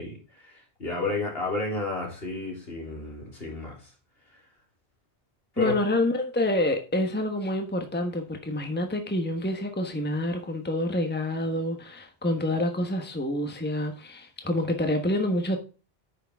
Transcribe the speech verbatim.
y, y abren, abren así sin, sin más. Bueno, Pero, realmente es algo muy importante porque imagínate que yo empiece a cocinar con todo regado, con toda la cosa sucia, como que estaría poniendo mucho